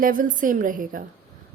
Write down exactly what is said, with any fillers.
Level same रहेगा।